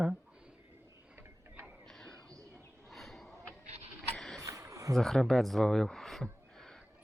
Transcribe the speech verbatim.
За хребет зловив.